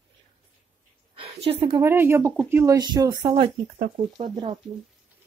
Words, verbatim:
Честно говоря, я бы купила еще салатник такой квадратный.